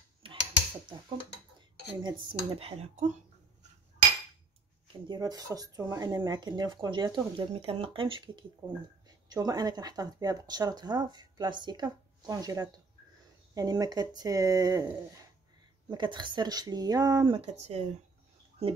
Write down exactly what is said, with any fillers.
نصدعكم من هاد السمينه بحال هكا. كنديرو هاد الصوص الثومه انا مع كنديرو في الكونجيلاتور، نبدا ملي كنقي مش كي كيكون الثومه انا كنحتفظ بها بقشرتها في بلاستيكه في الكونجيلاتور، يعني ما كت ما كتخسرش ليا، ما كت